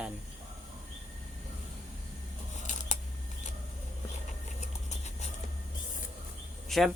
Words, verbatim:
Yan. Siyempre